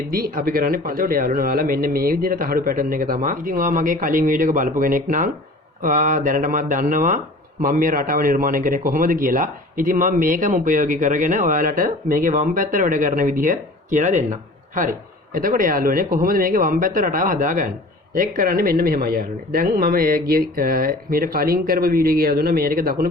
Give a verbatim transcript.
දී අපි කරන්නේ පළවෙනි යාළුවෝ ඔයාලා මෙන්න මේ විදිහට තහඩු පැටර්න් එක තමයි. ඉතින් ඔයා මගේ කලින් වීඩියෝ එක බලපු කෙනෙක් නම් ඔයා දැනටමත් දන්නවා මම මේ රටාව නිර්මාණය කරේ කොහොමද කියලා. ඉතින් මම මේකම උපයෝගී කරගෙන ඔයාලට මේකේ වම් පැත්තට වැඩ කරන විදිහ කියලා දෙන්නම්. හරි. එතකොට යාළුවනේ කොහොමද මේකේ වම් පැත්ත රටාව හදාගන්නේ? ඒක කරන්නේ මෙන්න මෙහෙමයි යාළුවනේ. දැන් මම මීට කලින් කරපු වීඩියෝ එකේ කියලා දුන්නා මේ ටික දකුණු